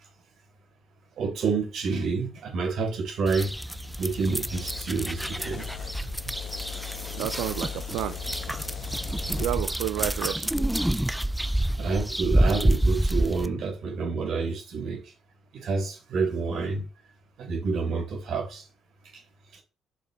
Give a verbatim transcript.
autumn chili. I might have to try making a beef stew this weekend. That sounds like a plan. Do you have a favorite recipe? I have to I have a go-to one that my grandmother used to make. It has red wine and a good amount of herbs.